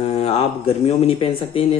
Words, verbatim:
आप गर्मियों में नहीं पहन सकते,